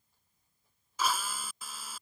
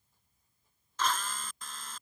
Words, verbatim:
(no speech)